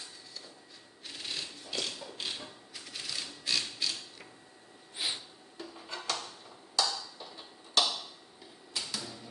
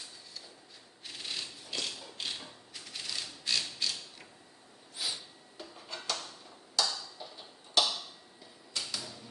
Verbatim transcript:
(no speech)